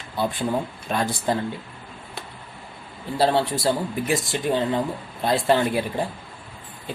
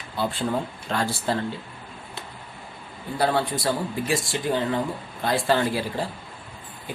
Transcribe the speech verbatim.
Option one Rajasthan అండి. ఇందాక మనం చూసాము బిగ్గెస్ట్ సిటీ అని అన్నాము, రాజస్థాన్ అడిగారు ఇక్కడ.